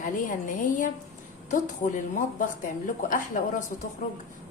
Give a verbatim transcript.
عليها ان هي تدخل المطبخ تعمل لكم احلى قرص وتخرج